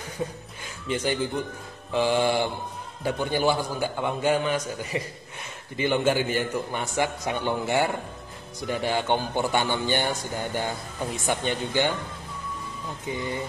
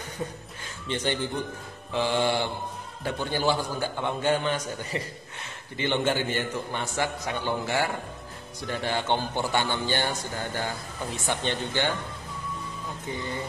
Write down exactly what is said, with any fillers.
Biasanya ibu-ibu uh, dapurnya luas enggak apa enggak mas? Jadi longgar ini ya untuk masak, sangat longgar. Sudah ada kompor tanamnya, sudah ada penghisapnya juga. Oke.